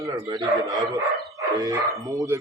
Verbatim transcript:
ਲੜ ਬੈਠੀ ਜਨਾਬ ਤੇ ਮੂੰਹ ਦੇ